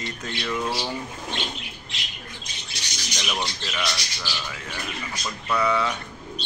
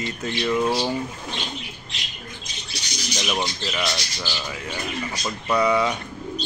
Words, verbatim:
Dito yung dalawang piraso. Ayan, nakapagpa